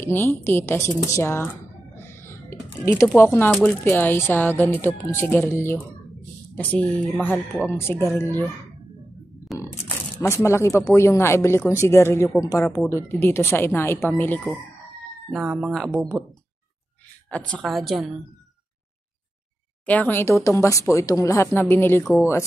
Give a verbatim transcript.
ni Tita Cynthia. Dito po ako nagulpi ay sa ganito pong sigarilyo. Kasi mahal po ang sigarilyo. Mas malaki pa po yung naibili kong sigarilyo kumpara po dito sa inaipamili ko na mga abubot. At saka dyan. Kaya kung itutumbas po itong lahat na binili ko at